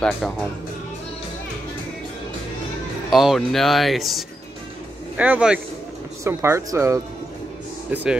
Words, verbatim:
back at home. Oh, nice. I have like some parts of this area.